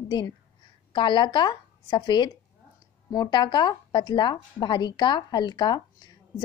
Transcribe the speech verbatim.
दिन। काला का सफ़ेद, मोटा का पतला, भारी का हल्का,